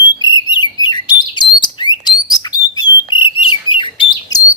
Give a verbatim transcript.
(no speech)